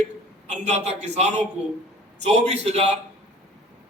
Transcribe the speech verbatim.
अन्नदाता किसानों को चौबीस हजार